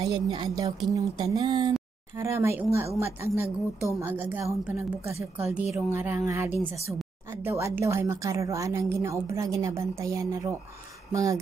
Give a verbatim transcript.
Ayan nga adlaw kinyong tanan. Hara may unga-umat ang nagutom ag-agahon pa nagbukas sa kaldero nga ra nga halin sa subo. Adlaw-adlaw hay makararoan ang ginaobra ginabantayan naro mga